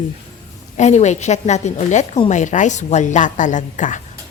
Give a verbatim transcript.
Anyway, check natin ulit kung may rice. Wala talaga.